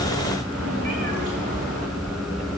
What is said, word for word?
(no speech)